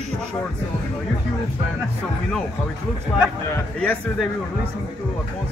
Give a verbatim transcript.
shorts on YouTube, and so we know how it looks like. Yeah. Yesterday we were listening to a concert.